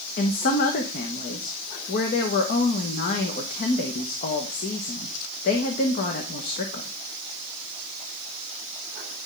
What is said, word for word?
In some other families, where there were only nine or ten babies all the season, they had been brought up more strictly.